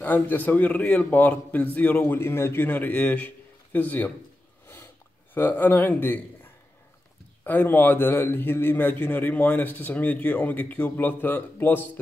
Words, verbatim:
الآن بدي أسوي الريال بارت بالزيرو والإيماجينري إيش في الزيرو. فأنا عندي هاي المعادلة اللي هي الإيماجينري ماينس تسعمية جي أوميجا كيوب بلس